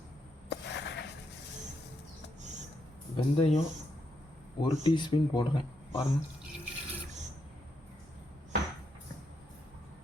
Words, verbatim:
வெந்தயம் ஒரு டீஸ்பூன் போடுறேன் பாருங்கள்.